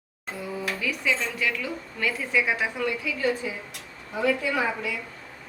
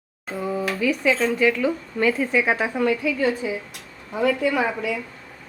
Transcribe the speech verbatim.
તો વીસ સેકન્ડ જેટલું મેથી શેકાતા સમય થઈ ગયો છે. હવે તેમાં આપણે